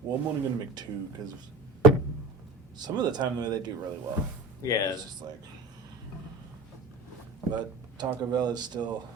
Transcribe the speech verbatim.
Well, I'm only going to make two because some of the time the way they do really well. Yeah. It's just like... But Taco Bell is still